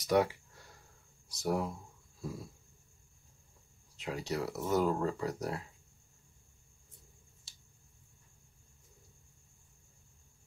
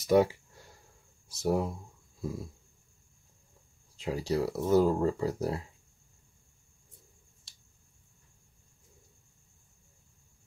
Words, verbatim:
stuck. So, hmm. try to give it a little rip right there.